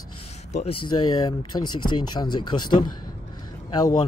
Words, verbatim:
But this is a um, twenty sixteen Transit Custom L one